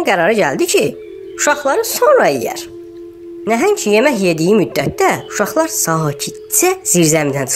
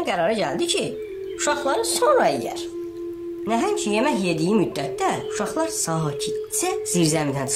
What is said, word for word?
Qərara gəldi ki, uşaqları sonra yeyər. Nəhəng yemək yediyi müddətdə uşaqlar sakitcə zirzəmidən çıxdılar.